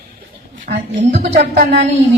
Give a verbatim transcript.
ఎందుకు చెప్తానని